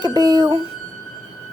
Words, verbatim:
Kaboo.